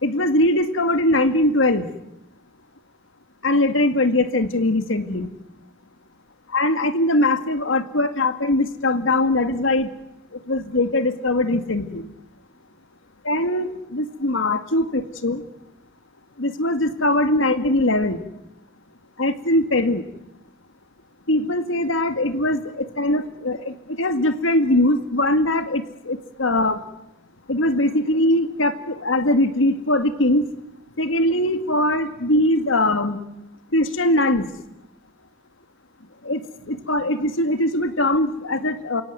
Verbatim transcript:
It was rediscovered in nineteen twelve and later in twentieth century recently. And I think the massive earthquake happened which struck down. That is why it, it was later discovered recently. Then this Machu Picchu, this was discovered in nineteen eleven. And it's in Peru. People say that it was it's kind of uh, it, it has different views. One that it's it's uh, it was basically kept as a retreat for the kings. Secondly, for these um, Christian nuns, it's it's called it is to, it is to be termed as a uh,